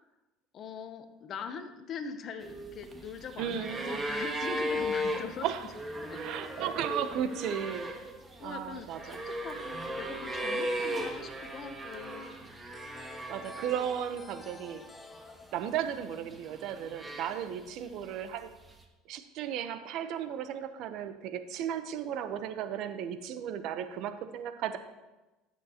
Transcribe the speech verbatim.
어 나한테는 잘 이렇게 놀자고 안 하는데 다른 친구들은 그러더라고. 어 그거 그치. 어 아 약간 맞아. 찝찝하고 조금 잘못했나 싶기도 하고. 맞아. 그런 감정이 남자들은 모르겠지만 여자들은 나는 이 친구를 한 십 중에 한 팔 정도로 생각하는 되게 친한 친구라고 생각을 했는데 이 친구는 나를 그만큼 생각하지